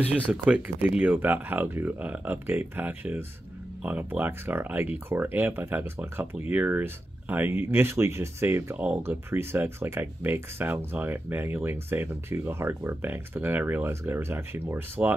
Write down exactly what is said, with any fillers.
This is just a quick video about how to uh, update patches on a Blackstar I D Core amp. I've had this one a couple years. I initially just saved all the presets, like I make sounds on it manually and save them to the hardware banks, but then I realized there was actually more slots